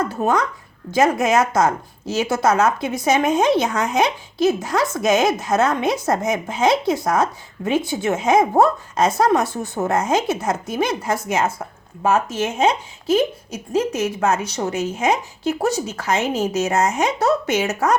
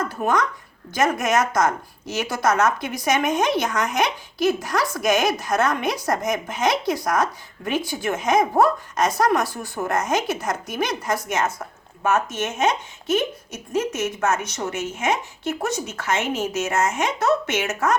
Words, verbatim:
धुआं जल गया ताल। ये तो तालाब के विषय में है। यहाँ है कि धस गए धरा में सभय, भय के साथ वृक्ष जो है वो ऐसा महसूस हो रहा है कि धरती में धस गया। बात ये है कि इतनी तेज बारिश हो रही है कि कुछ दिखाई नहीं दे रहा है, तो पेड़ का